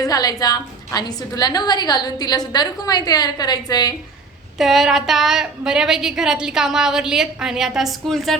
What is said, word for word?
घालायचा आणि सुटूला नऊवारी घालून तिला सुद्धा रुकुमाई तयार करायचंय. तर आता बऱ्यापैकी घरातली कामं आवरली आहेत आणि आता स्कूलचा